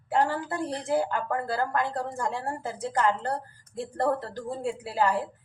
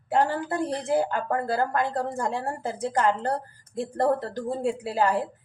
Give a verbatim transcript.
त्यानंतर हे जे आपण गरम पाणी करून झाल्यानंतर जे कारलं घेतलं होतं धुवून घेतलेले आहेत